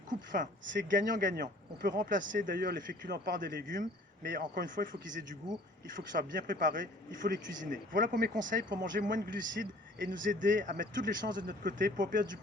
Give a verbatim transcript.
coupe faim. C'est gagnant-gagnant. On peut remplacer d'ailleurs les féculents par des légumes, mais encore une fois, il faut qu'ils aient du goût, il faut qu'ils soient bien préparés, il faut les cuisiner. Voilà pour mes conseils pour manger moins de glucides et nous aider à mettre toutes les chances de notre côté pour perdre du poids.